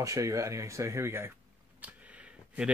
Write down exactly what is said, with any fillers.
I'll show you it anyway, so here we go.